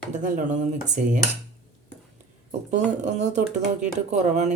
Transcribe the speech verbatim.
ഇത് നല്ലോണം ഒന്ന് മിക്സ് ചെയ്യാം. ഉപ്പ് ഒന്ന് തൊട്ട് നോക്കിയിട്ട് കുറവാണെങ്കിൽ